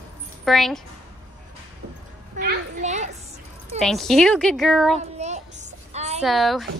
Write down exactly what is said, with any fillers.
Bring. Um, next. Thank you, good girl. Um, next, I... So,